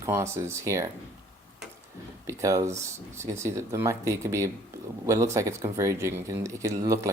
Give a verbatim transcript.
crosses here, because as you can see that the M A C D can be, well, it looks like it's converging. It can, it can look like